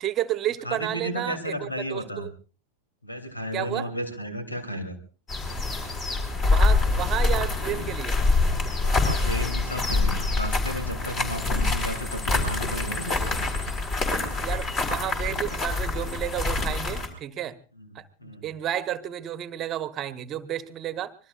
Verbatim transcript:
ठीक है, तो लिस्ट खाने बना पीने का लेना कैसे एक बार, करना है मैं ये दोस्त बता। को। वेज क्या खाएगा हुआ? नॉन वेज खाएगा क्या खाएगा? वहाँ वहाँ या ट्रेन के लिए? ट्रांसपोर्ट मतलब खाना पीना मतलब क्या क्या करेगा वो बता। यार वहाँ वेज नॉन वेज जो मिलेगा वो खाएंगे, ठीक है। हम्म, हम्म, एंजॉय करते हुए जो भी मिलेगा वो खाएंगे, जो बेस्ट मिलेगा